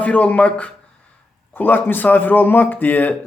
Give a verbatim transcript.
misafir olmak, kulak misafir olmak diye